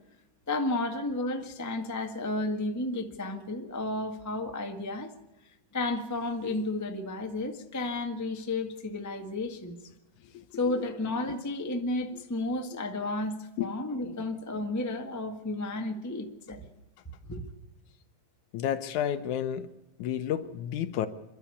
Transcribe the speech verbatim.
The modern world stands as a living example of how ideas transformed into the devices can reshape civilizations. So, technology in its most advanced form becomes a mirror of humanity itself. That's right. When we look deeper,